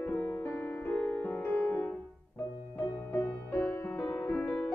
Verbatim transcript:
(no speech)